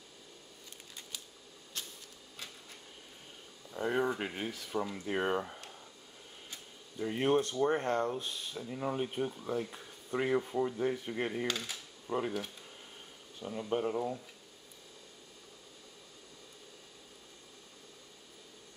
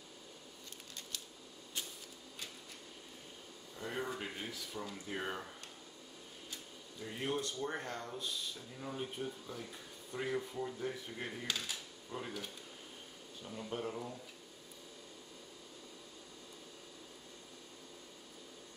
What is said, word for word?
I ordered this from their their U S warehouse, and it only took like three or four days to get here in Florida, so not bad at all.